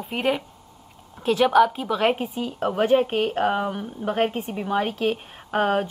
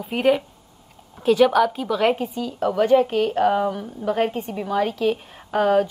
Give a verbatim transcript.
मुफीद है कि जब आपकी बग़ैर किसी वजह के बग़ैर किसी बीमारी के